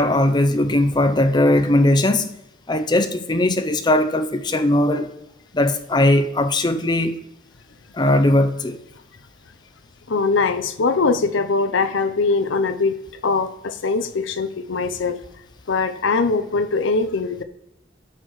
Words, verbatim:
Always looking for that uh, recommendations. I just finished a historical fiction novel that's I absolutely uh, devoured. Oh, nice. What was it about? I have been on a bit of a science fiction kick myself, but I am open to anything with it.